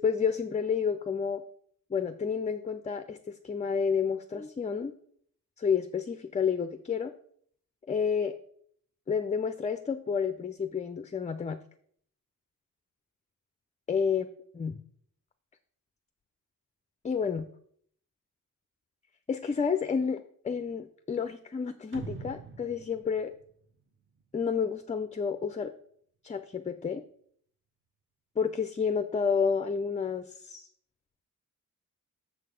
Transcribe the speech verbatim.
pues yo siempre le digo como, bueno, teniendo en cuenta este esquema de demostración, soy específica, le digo que quiero, eh, de, demuestra esto por el principio de inducción matemática. Eh, y bueno, es que, ¿sabes? En, en lógica matemática casi siempre no me gusta mucho usar ChatGPT, porque sí he notado algunas